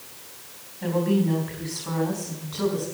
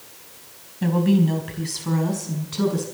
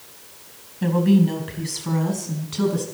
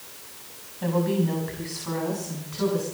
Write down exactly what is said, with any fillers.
There will be no peace for us until this